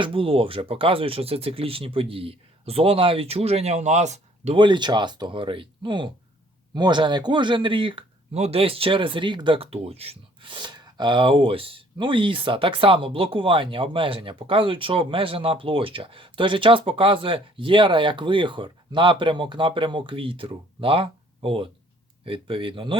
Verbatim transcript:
ж було вже, показують, що це циклічні події. Зона відчуження у нас доволі часто горить. Ну, може не кожен рік, ну десь через рік так точно. А, ось. Ну ІСа, так само, блокування, обмеження. Показують, що обмежена площа. В той же час показує Єра як вихор, напрямок, напрямок вітру. Да? От, відповідно. Ну,